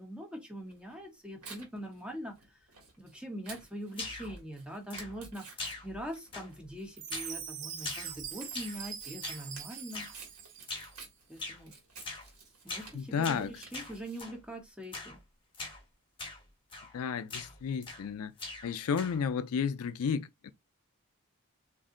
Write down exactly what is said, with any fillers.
Много чего меняется, и абсолютно нормально вообще менять свои увлечения, да. Даже можно не раз там в десять лет, а можно и каждый год менять, и это нормально. Поэтому можно себе Да, разрешить уже не увлекаться этим. да, действительно. А еще у меня вот есть другие к-